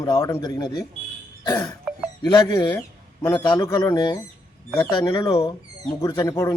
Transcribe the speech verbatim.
రావడం జరిగినది. ఇలాగే మన తాలూకాలోనే గత నెలలో ముగ్గురు చనిపోవడం